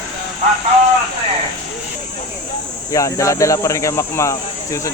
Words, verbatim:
Yan, dala-dala pa rin kay Makmak.